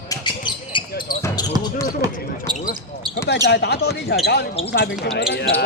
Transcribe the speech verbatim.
我覺得都係做嚟做咯。咁咪就係打多啲場，搞你冇晒命中嗰啲場。